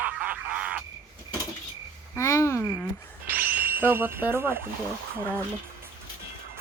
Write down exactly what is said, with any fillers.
Hmm. Robotları bakıyor herhalde.